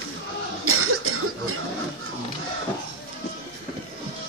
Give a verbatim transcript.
(no speech)